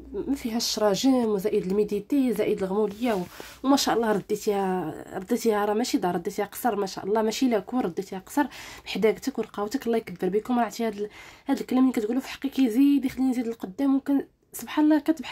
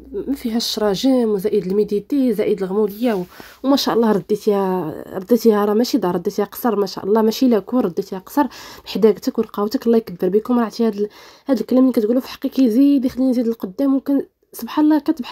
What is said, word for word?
ما فيهاش راجم وزائد الميديتي زائد الغموليه، وما شاء الله رديتيها رديتيها راه ماشي دار رديتيها قصر ما شاء الله، ماشي لاكور رديتيها قصر بحداقتك ورقاوتك. الله يكبر بكم. راه عرفتي هذا هذا الكلام اللي كتقولوا في حقي كيزيد يخليني نزيد لقدام، وكان سبحان الله كتبحال